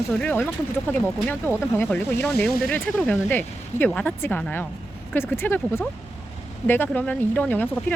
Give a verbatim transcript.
를 얼마큼 부족하게 먹으면 또 어떤 병에 걸리고 이런 내용들을 책으로 배우는데 이게 와닿지가 않아요. 그래서 그 책을 보고서 내가 그러면 이런 영양소가 필요해